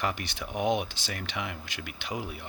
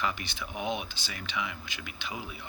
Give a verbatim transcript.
copies to all at the same time, which would be totally awesome.